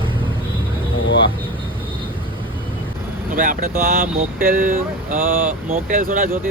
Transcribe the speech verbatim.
ભાઈ આપણે તો આ મોકટેલ મોકટેલ સોડા જોતી